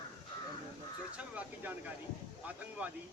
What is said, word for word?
सुरक्षा विभाग की जानकारी आतंकवादी